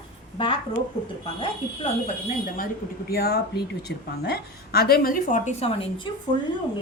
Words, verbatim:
Back rope கொடுத்துருப்பாங்க. ஹிப்பில் வந்து பார்த்திங்கன்னா இந்த மாதிரி குட்டி குட்டியாக ப்ளீட் வச்சுருப்பாங்க. அதே மாதிரி ஃபார்ட்டி செவன் இன்ச்சு ஃபுல் உங்களுக்கு